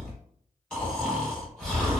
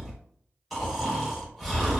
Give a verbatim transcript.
(no speech)